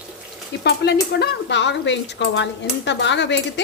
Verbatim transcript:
ఈ పప్పులన్నీ కూడా బాగా వేయించుకోవాలి. ఎంత బాగా వేగితే